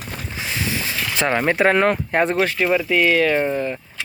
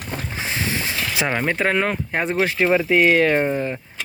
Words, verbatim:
चला मित्रांनो, ह्याच गोष्टीवरती